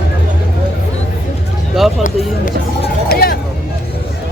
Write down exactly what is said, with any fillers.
Daha fazla yiyemeyeceğim.